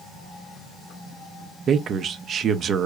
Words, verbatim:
Bakers, she observed.